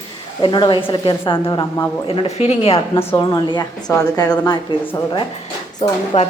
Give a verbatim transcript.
என்னோடய வயசில் பெருசாக இருந்த ஒரு அம்மாவோ என்னோடய ஃபீலிங் யாருக்குன்னா சொல்லணும் இல்லையா. ஸோ அதுக்காக தான் நான் இப்போ இது சொல்கிறேன். ஸோ வந்து பார்த்து